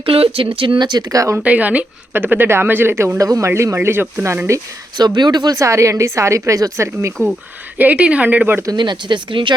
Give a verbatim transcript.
చిన్న చిన్న చితక ఉంటాయి కానీ పెద్ద పెద్ద డ్యామేజ్లు అయితే ఉండవు. మళ్ళీ మళ్ళీ చెప్తున్నానండి. సో బ్యూటిఫుల్ శారీ అండి. శారీ ప్రైస్ వచ్చేసరికి మీకు ఎయిటీన్ హండ్రెడ్ పడుతుంది. నచ్చితే స్క్రీన్ షాట్